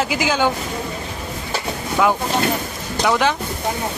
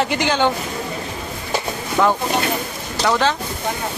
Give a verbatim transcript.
किती गेलो भाऊ चौदा